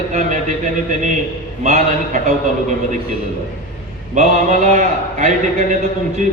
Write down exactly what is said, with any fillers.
काम या ठिकाणी त्यांनी मान आणि खटाव तालुक्यामध्ये केलेलं आहे। भाऊ आम्हाला काही ठिकाणी आता तुमची